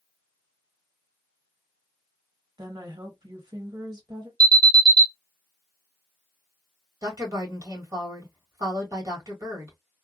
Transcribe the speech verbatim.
Then I hope your finger is better. Doctor Barden came forward, followed by Doctor Bird.